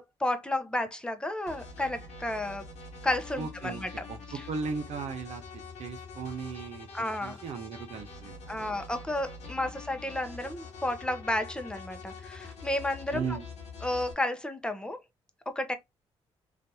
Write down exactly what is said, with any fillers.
Potluck batch లాగా collect ఆహ్, okay. Okay. కలిసుంటామనమాట. ఒక్కొక్కళ్ళింకా ఇలా సెట్ చేసుకొని, ఆ! సెట్ చేసి అందరూ కలిసి ఆ! ఒక మా సొసైటీలో అందరం పాట్‌లాక్ బ్యాచ్ ఉందనమాట. మేమందరం హ్మ్. ఆహ్, కలిసుంటాము. ఒకటే